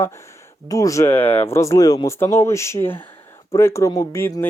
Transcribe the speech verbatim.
дуже вразливому становищі, прикрому, бідний.